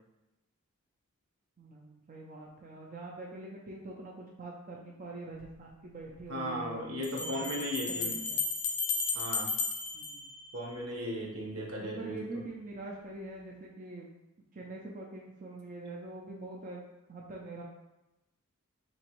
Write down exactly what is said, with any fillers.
हम्म, सही बात है। और जहाँ तक है, लेकिन टीम तो उतना कुछ खास कर नहीं पा रही, राजस्थान की बैठी हुई है हाँ और ये तो फॉर्म में नहीं है अच्छा टीम। खेलते हैं। हाँ हम्म, फॉर्म में नहीं है ये टीम, देखा जाए तो मतलब ये भी इसको। टीम निराश करी है, जैसे कि चेन्नई सुपर किंग्स हो लिया जाए तो वो भी बहुत हद तक निराश।